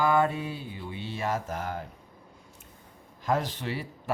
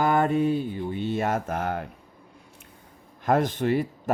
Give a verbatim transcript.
다리, 유의하다. 할 수 있다.